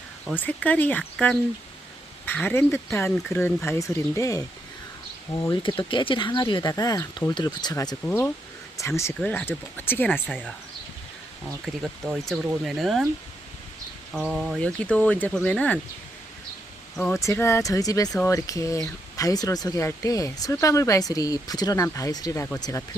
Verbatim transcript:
어, 색깔이 약간 바랜 듯한 그런 바위솔인데 어, 이렇게 또 깨진 항아리 위에다가 돌들을 붙여가지고 장식을 아주 멋지게 해놨어요. 어, 그리고 또 이쪽으로 오면은 어, 여기도 이제 보면은 어, 제가 저희 집에서 이렇게 바위솔을 소개할 때 솔방울 바위솔이 부지런한 바위솔이라고 제가